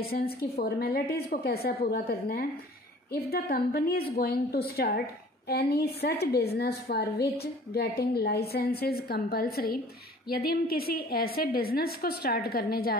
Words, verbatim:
Licence की formalities को कैसा पूरा करना है। If the company is going to start any such business for which getting licence is compulsory, यदि हम किसी ऐसे बिजनेस को स्टार्ट करने जा